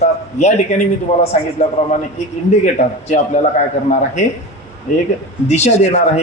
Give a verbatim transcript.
या ठिकाणी मी तुम्हाला सांगितल्याप्रमाणे एक इंडिकेटर जे आपल्याला काय करणार आहे, एक दिशा देणार आहे